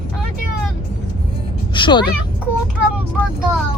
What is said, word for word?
Що ти? Купимо воду.